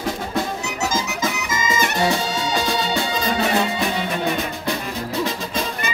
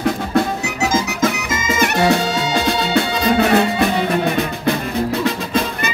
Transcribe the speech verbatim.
(no speech)